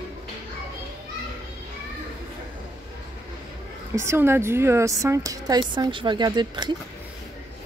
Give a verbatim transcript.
Ici on a du euh, cinq, taille cinq, je vais regarder le prix.